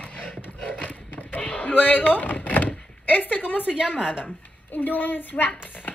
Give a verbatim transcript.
Luego, ¿este cómo se llama, Adam? Donuts Wraps.